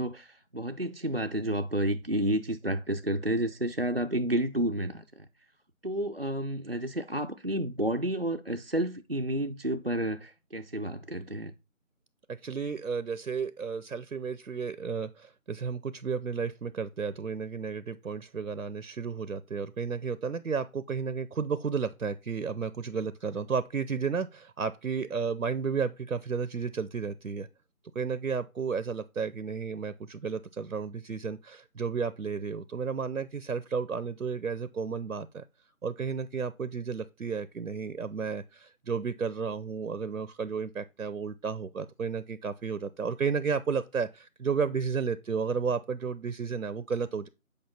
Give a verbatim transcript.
तो बहुत ही अच्छी बात है जो आप एक ये चीज़ प्रैक्टिस करते हैं जिससे शायद आप एक गिल्ट टूर में ना जाएँ। तो अम, जैसे आप अपनी बॉडी और अ, सेल्फ इमेज पर कैसे बात करते हैं? एक्चुअली अ, जैसे अ, सेल्फ इमेज पे अ, जैसे हम कुछ भी अपनी लाइफ में करते हैं तो कहीं न कहीं नेगेटिव पॉइंट्स वगैरह आने शुरू हो जाते हैं और कहीं न कहीं होता है ना कि आपको कहीं न कहीं खुद ब खुद लगता है कि अब मैं कुछ गलत कर रहा हूँ। तो आपकी ये चीज़ें ना आपकी अ, माइंड में भी आपकी काफ़ी ज़्यादा चीज़ें चलती रहती है। तो कहीं न कहीं आपको ऐसा लगता है कि नहीं मैं कुछ गलत कर रहा हूँ डिसीज़न जो भी आप ले रहे हो। तो मेरा मानना है कि सेल्फ डाउट आने तो एक ऐज़ अ कॉमन बात है और कहीं न कहीं आपको ये चीज़ें लगती है कि नहीं अब मैं जो भी कर रहा हूँ, अगर मैं उसका जो इम्पैक्ट है वो उल्टा होगा, तो कहीं न कहीं काफ़ी हो जाता है और कहीं न कहीं आपको लगता है कि जो भी आप डिसीज़न लेते हो, अगर वो आपका जो डिसीज़न है वो गलत हो ज